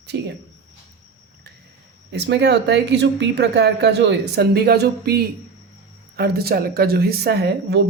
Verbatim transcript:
ठीक है। इसमें क्या होता है कि जो पी प्रकार का जो संधि का जो पी अर्धचालक का जो हिस्सा है वो